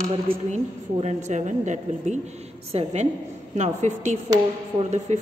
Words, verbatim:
number between four and seven, that will be seven. Now fifty-four, for the